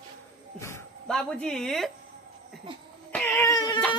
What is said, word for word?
बाबूजी